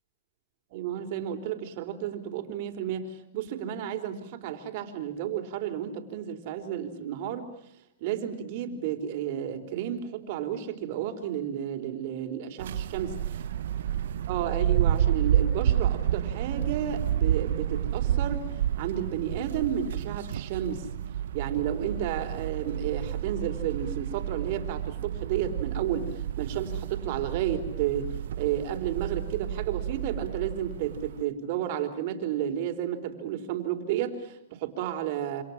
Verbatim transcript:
أيوه، أنا زي ما قُلت لك الشرابات لازم تبقى قطن مية في المية. بُص كمان أنا عايزة أنصحك على حاجة عشان الجو الحر لو أنت بتنزل في عز ال في النهار، لازم تجيب ج آآ كريم تحطه على وشك يبقى واقي لل لل لأشعة الشمس. آه أيوه، عشان ال البشرة أكتر حاجة ب بتتأثّر عند البني آدم من أشعة الشمس. يعني لو أنت آمم آآ هتنزل في ال في الفترة اللي هي بتاعة الصبح ديّة من أول ما الشمس هتطلع لغاية آآ قبل المغرب كده بحاجة بسيطة، يبقى أنت لازم ت ت ت تدوّر على كريمات ال اللي هي زي ما أنت بتقول الsun block ديّة تحطها على